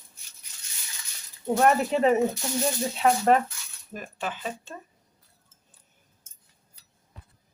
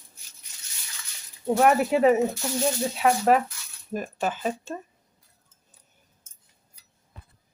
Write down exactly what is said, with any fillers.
وبعد كده نكون بردت حبة نقطع حتة